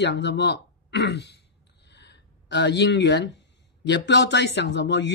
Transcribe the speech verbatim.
想什么呃姻缘，也不要再想什么